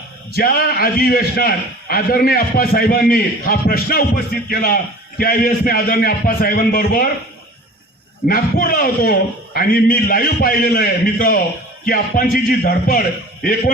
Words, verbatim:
ज्या अधिवेशनात आदरणीय आप्पासाहेबांनी हा प्रश्न उपस्थित केला त्यावेळेस मी आदरणीय आप्पासाहेबांबरोबर नागपूरला होतो आणि मी लाईव्ह पाहिलेलं आहे मित्र की आप्पांची जी धडपड एकूण